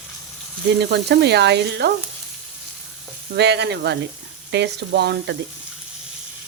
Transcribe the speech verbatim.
దీన్ని కొంచెం ఈ ఆయిల్లో వేగనివ్వాలి, టేస్ట్ బాగుంటుంది.